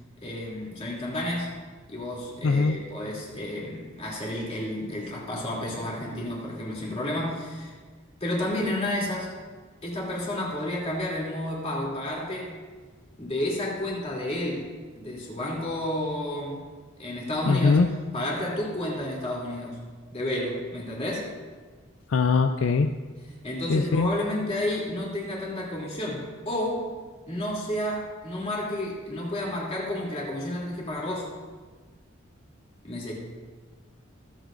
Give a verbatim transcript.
eh, son instantáneas y vos eh, uh-huh. podés eh, hacer el, el, el traspaso a pesos argentinos, por ejemplo, sin problema. Pero también en una de esas, esta persona podría cambiar el modo de pago y pagarte de esa cuenta de él, de su banco en Estados uh-huh. Unidos, pagarte a tu cuenta en Estados Unidos, de Velo, ¿me entendés? Ah, ok. Entonces sí, sí. probablemente ahí no tenga tanta comisión, o no sea, no marque, no pueda marcar como que la comisión la tienes que pagar vos. Me sé.